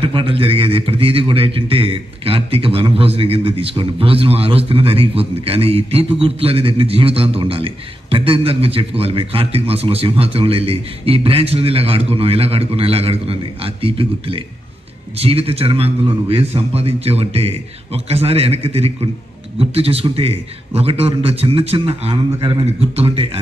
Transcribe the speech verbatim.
పాటలు జరిగేది. ప్రతిదీ కూడా ఏంటంటే కార్తీక వనభోజనం కింద తీసుకోండి. భోజనం ఆ రోజు తిన్నది అరిగిపోతుంది, కానీ ఈ తీపి గుర్తులు అనేది అన్ని జీవితాంతం ఉండాలి. పెద్ద ఇందాక మీరు చెప్పుకోవాలి, మేము కార్తీక మాసంలో సింహాచలంలో వెళ్ళి ఈ బ్రాంచ్లని ఇలాగ ఆడుకున్నాం, ఇలాగ ఆడుకున్నాం, ఇలాగ ఆడుకున్నాం. ఆ తీపి గుర్తులే జీవిత చరమాంగంలో నువ్వేం సంపాదించావంటే ఒక్కసారి వెనక్కి తిరిగి గుర్తు చేసుకుంటే ఒకటో రెండో చిన్న చిన్న ఆనందకరమైన గుర్తులుంటే